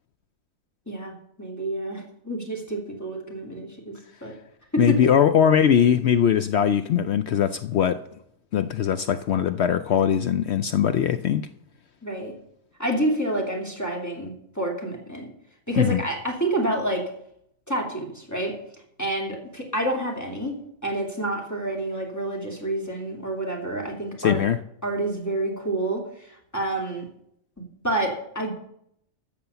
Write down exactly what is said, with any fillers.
Yeah, maybe uh, we're just two people with commitment issues, but maybe, or or maybe maybe we just value commitment because that's what that because that's like one of the better qualities in in somebody, I think. Right. I do feel like I'm striving for commitment because like I, I think about like tattoos, right? And p- I don't have any, and it's not for any like religious reason or whatever. I think Same art here. art is very cool. Um, but I